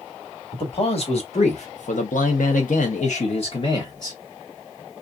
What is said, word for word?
The pause was brief, for the blind man again issued his commands.